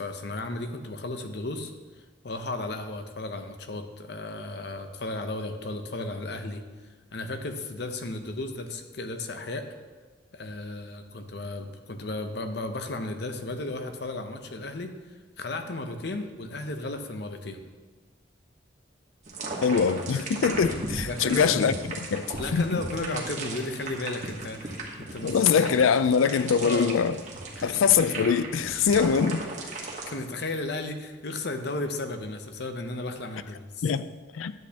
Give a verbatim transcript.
فالثانويه العامه دي كنت بخلص الدروس واروح اقعد على قهوه اتفرج على ماتشات، اتفرج على دوري ابطال، اتفرج على الاهلي. انا فاكر في درس من الدروس، درس درس احياء، كنت كنت بخلع من الدرس بدري واروح اتفرج على ماتش الاهلي. خلعت مرتين والاهلي اتغلب في المرتين. حلو قوي. ما تشجعش الاهلي. لا خلي ربنا يعاقبه ويقول لي خلي بالك انت خلاص ذاكر يا عم، مالك انت وبال هتخسر الفريق. كنت اتخيل الاهلي يخسر الدوري بسببي مثلا، بسبب ان انا بخلع من الدرس.